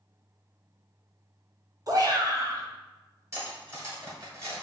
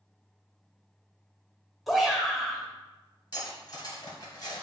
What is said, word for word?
(no speech)